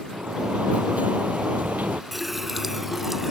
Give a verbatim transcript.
(no speech)